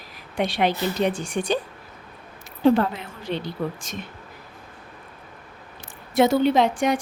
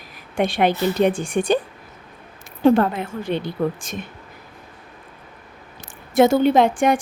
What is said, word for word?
তাই সাইকেলটি আজ এসেছে, বাবা এখন রেডি করছে। যতগুলি বাচ্চা আছে